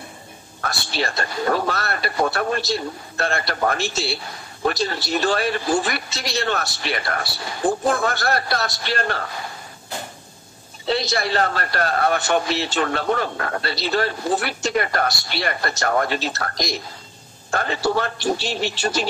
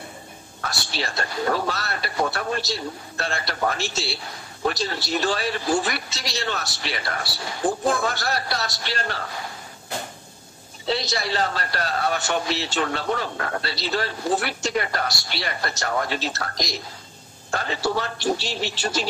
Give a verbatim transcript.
আসপিয়া থাকে। এবং মা একটা কথা বলছেন তার একটা বাণীতে, বলছেন হৃদয়ের গভীর থেকে যেন আসপিয়াটা আসে, অপুর ভাষা একটা আসপিয়া না, এই চাইলাম একটা আবার সব নিয়ে চললাম ওরম না। হৃদয়ের গভীর থেকে একটা আসপিয়া, একটা চাওয়া যদি থাকে, তাহলে তোমার ত্রুটি বিচ্যুতি